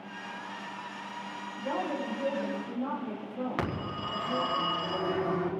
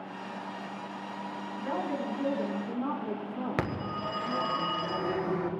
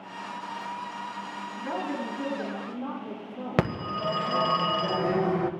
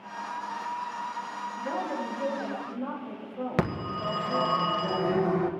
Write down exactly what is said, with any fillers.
Relevant buildings do not make flow.